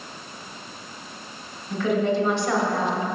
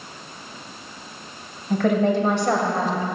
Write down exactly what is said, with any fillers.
Could have made you myself, Captain.